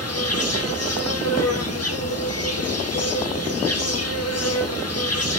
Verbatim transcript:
(no speech)